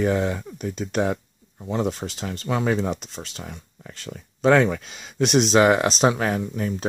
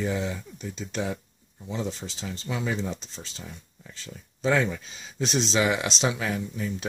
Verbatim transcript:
uh, they did that one of the first times. Well, maybe not the first time, actually. But anyway, this is uh, a stuntman named